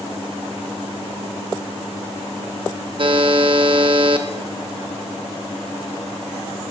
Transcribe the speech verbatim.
(no speech)